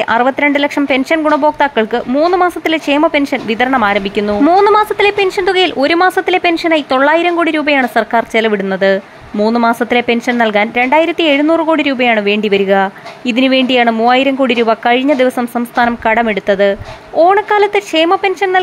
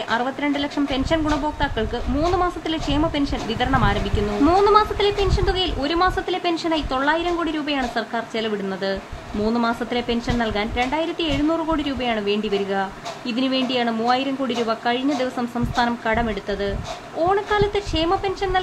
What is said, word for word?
അറുപത്തിരണ്ട് ലക്ഷം പെൻഷൻ ഗുണഭോക്താക്കൾക്ക് മൂന്ന് മാസത്തിലെ ക്ഷേമ പെൻഷൻ വിതരണം ആരംഭിക്കുന്നു. മൂന്ന് മാസത്തിലെ പെൻഷൻ തുകയിൽ ഒരു മാസത്തിലെ പെൻഷനായി തൊള്ളായിരം കോടി രൂപയാണ് സർക്കാർ ചെലവിടുന്നത്. മൂന്ന് മാസത്തിലെ പെൻഷൻ നൽകാൻ രണ്ടായിരത്തി എഴുന്നൂറ് കോടി രൂപയാണ് വേണ്ടിവരിക. ഇതിനുവേണ്ടിയാണ് മൂവായിരം കോടി രൂപ കഴിഞ്ഞ ദിവസം സംസ്ഥാനം കടമെടുത്തത്. ഓണക്കാലത്ത് ക്ഷേമ പെൻഷൻ